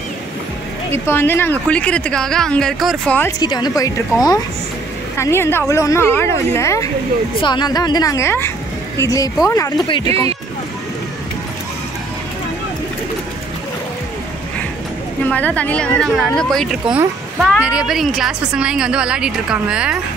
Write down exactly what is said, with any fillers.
இப்போ வந்து நாங்கள் குளிக்கிறதுக்காக அங்கே இருக்க ஒரு ஃபால்ஸ் கிட்டே வந்து போயிட்டுருக்கோம். தண்ணி வந்து அவ்வளோ ஒன்றும் ஆழம் இல்லை. ஸோ அதனால தான் வந்து நாங்கள் இதில் இப்போது நடந்து போயிட்டுருக்கோம். இந்த மாதிரி தான் தண்ணியில் வந்து நாங்கள் நடந்து போயிட்டுருக்கோம். நிறைய பேர் எங்கள் கிளாஸ் பசங்களாம் இங்கே வந்து விளையாடிட்டு இருக்காங்க.